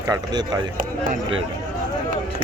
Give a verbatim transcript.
ਕੱਟ ਦੇ ਥਾਏ ਰੇਟ